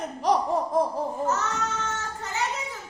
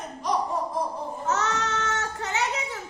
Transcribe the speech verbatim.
O o o o o. Aa, Karagöz'üm